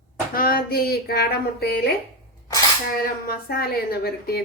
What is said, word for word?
ആദ്യം ഈ കാടമുട്ടയില് ശകലം മസാലയൊന്ന് പുരട്ടി